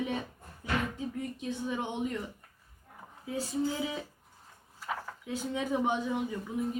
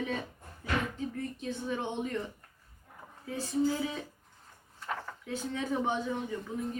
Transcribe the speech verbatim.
böyle renkli büyük yazıları oluyor. Resimleri resimleri de bazen oluyor. Bunun gibi